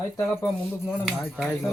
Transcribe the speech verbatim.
ಆಯ್ತು ತಗಪ್ಪ ಮುಂದಕ್ಕೆ ನೋಡೋಣ. ಆಯ್ತು ಆಯ್ತು.